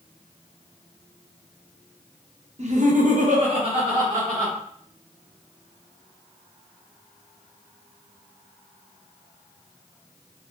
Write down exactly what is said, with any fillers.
(no speech)